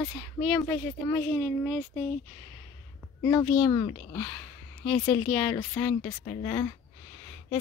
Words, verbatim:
O sea, miren, pues estamos en el mes de noviembre. Es el Día de los Santos, ¿verdad?